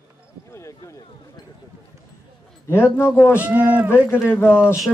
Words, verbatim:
Jednogłośnie wygrywa Szymon.